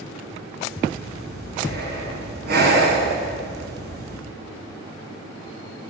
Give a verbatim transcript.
(no speech)